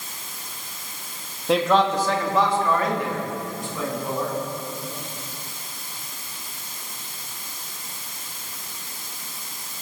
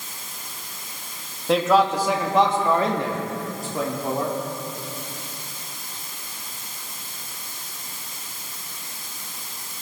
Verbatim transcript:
They've dropped the second boxcar in there, explained Fuller.